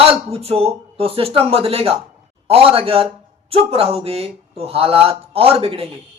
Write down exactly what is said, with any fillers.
सवाल पूछो तो सिस्टम बदलेगा और अगर चुप रहोगे तो हालात और बिगड़ेंगे।